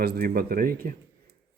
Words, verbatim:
У нас дві батарейки.